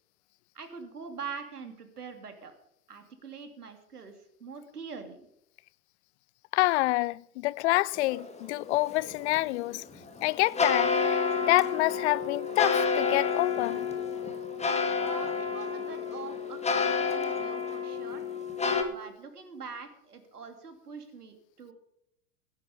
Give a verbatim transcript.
I could go back and prepare better, articulate my skills more clearly. Ah, the classic do over scenarios. I get that. That must have been tough to get over. Uh, it was a bit of a cognitive blow for sure, but looking back, it also pushed me to